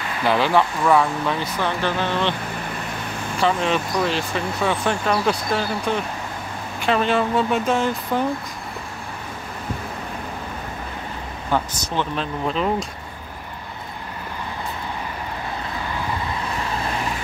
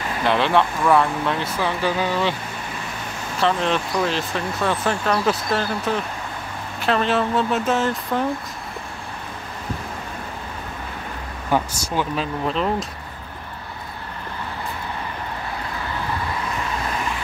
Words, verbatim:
No, they're not wrong, me, so I'm going to uh, come here policing, so I think I'm just going to carry on with my day, folks. That slimming world.